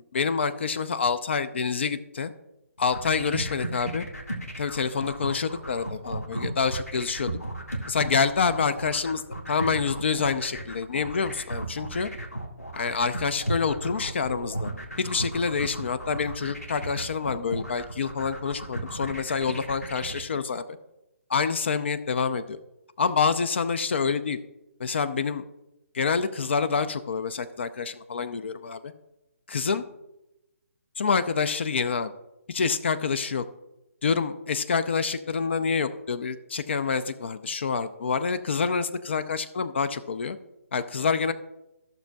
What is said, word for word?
Benim arkadaşım mesela altı ay denize gitti. altı ay görüşmedik abi. Tabii telefonda konuşuyorduk da arada falan böyle. Daha çok yazışıyorduk. Mesela geldi abi arkadaşlarımız tamamen yüzde yüz aynı şekilde. Niye biliyor musun abi? Çünkü yani arkadaşlık öyle oturmuş ki aramızda. Hiçbir şekilde değişmiyor. Hatta benim çocukluk arkadaşlarım var böyle. Belki yıl falan konuşmadım. Sonra mesela yolda falan karşılaşıyoruz abi. Aynı samimiyet devam ediyor. Ama bazı insanlar işte öyle değil. Mesela benim genelde kızlarda daha çok oluyor. Mesela kız arkadaşlarımla falan görüyorum abi. Kızın tüm arkadaşları yeni abi. Hiç eski arkadaşı yok. Diyorum eski arkadaşlıklarında niye yok diyor. Bir çekememezlik vardı, şu vardı, bu vardı. Yani kızların arasında kız arkadaşlıklarında bu daha çok oluyor. Yani kızlar genel